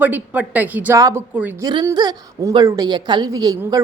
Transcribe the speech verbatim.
அப்படிப்பட்ட ஹிஜாபுக்குள் இருந்து உங்களுடைய கல்வியை உங்கள்